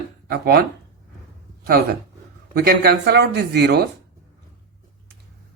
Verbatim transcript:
upon one thousand. We can cancel out these zeros.